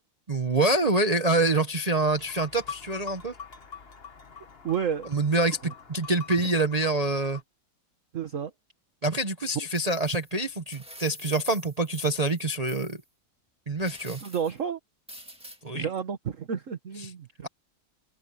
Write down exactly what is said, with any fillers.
Ouais, ouais, et, euh, genre tu fais un tu fais un top, tu vois, genre un peu? Ouais, En mode meilleur exp quel pays est la meilleure, heu c'est ça. Après, du coup, si tu fais ça à chaque pays, faut que tu testes plusieurs femmes pour pas que tu te fasses un avis que sur, heu, une meuf, tu vois? Ça me dérange pas, hein. J'ai Oui. un an.